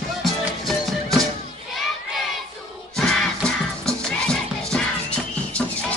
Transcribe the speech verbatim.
(no speech)